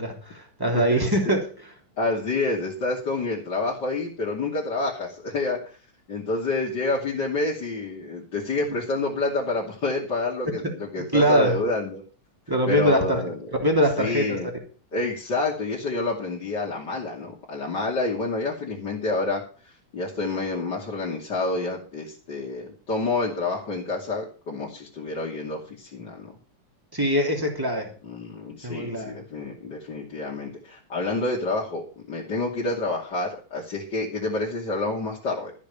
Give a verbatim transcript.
Estás ahí. Así es, estás con el trabajo ahí, pero nunca trabajas. Entonces llega fin de mes y te sigues prestando plata para poder pagar lo que, lo que estás claro. adeudando. Rompiendo, pero, las, tar rompiendo las tarjetas. Sí, exacto, y eso yo lo aprendí a la mala, ¿no? A la mala, y bueno, ya felizmente ahora ya estoy más organizado, ya este, tomo el trabajo en casa como si estuviera yendo a oficina, ¿no? Sí, eso es clave. Mm, sí, es clave. sí defin definitivamente. Hablando de trabajo, me tengo que ir a trabajar, así es que, ¿qué te parece si hablamos más tarde?